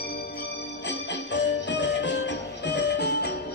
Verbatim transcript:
(no speech)